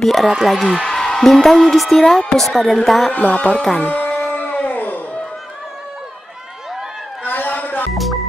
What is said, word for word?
lebih erat lagi. Bintang Yudhistira Puspadanta melaporkan.